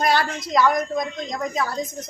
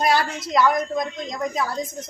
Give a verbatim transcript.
ఆరు నుంచి యాభై ఒకటి వరకు ఏవైతే ఆర్ఎస్లు